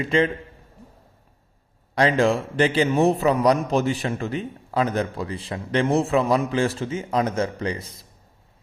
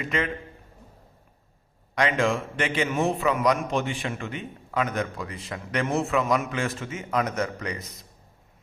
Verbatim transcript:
and uh, they can move from one position to the another position. They move from one place to the another place.